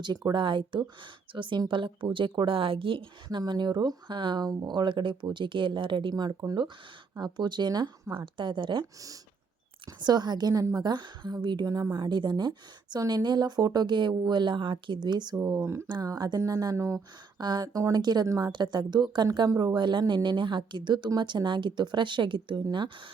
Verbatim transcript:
ಪೂಜೆ ಕೂಡ ಆಯಿತು. ಸೊ ಸಿಂಪಲಾಗಿ ಪೂಜೆ ಕೂಡ ಆಗಿ ನಮ್ಮ ಮನೆಯವರು ಒಳಗಡೆ ಪೂಜೆಗೆ ಎಲ್ಲ ರೆಡಿ ಮಾಡಿಕೊಂಡು ಪೂಜೆನ ಮಾಡ್ತಾಯಿದ್ದಾರೆ. ಸೊ ಹಾಗೆ ನನ್ನ ಮಗ ವಿಡಿಯೋನ ಮಾಡಿದ್ದಾನೆ. ಸೊ ನೆನ್ನೆ ಎಲ್ಲ ಫೋಟೋಗೆ ಹೂವೆಲ್ಲ ಹಾಕಿದ್ವಿ. ಸೊ ಅದನ್ನು ನಾನು ಒಣಗಿರೋದು ಮಾತ್ರ ತೆಗೆದು ಕನಕಾಂಬರ ಹೂವು ಎಲ್ಲ ನೆನ್ನೆನೇ ಹಾಕಿದ್ದು. ತುಂಬ ಚೆನ್ನಾಗಿತ್ತು, ಫ್ರೆಶ್ ಆಗಿತ್ತು. ಇನ್ನು